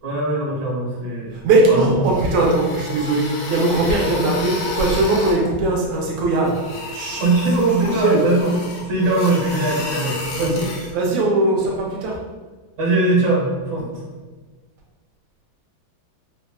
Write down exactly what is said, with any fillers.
Ouais, clairement, c'est. Mais oh, oh putain, attends, je suis désolé. Il y a mon grand-père qui vient d'arriver. Il faut absolument qu'on ait coupé un, un séquoia. Ok, on se déchire, c'est hyper loin, je vais. Vas-y, on, on se reparle plus tard. Vas-y, vas-y, ciao.